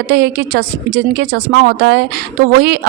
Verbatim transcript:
कहते हैं कि चश जिनके चश्मा होता है तो वही